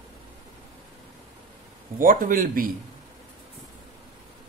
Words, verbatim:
What will be?